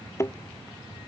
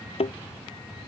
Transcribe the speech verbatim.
(no speech)